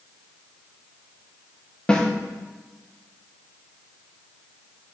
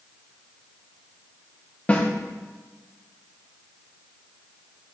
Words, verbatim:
(no speech)